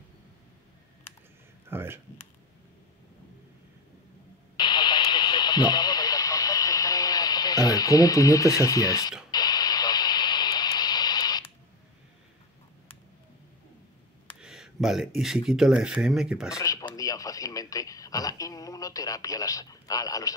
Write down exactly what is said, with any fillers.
A ver. No. A ver, ¿cómo puñetas se hacía esto? Vale, y si quito la F M, ¿qué pasa? Respondían fácilmente a la inmunoterapia, a, las, a, a los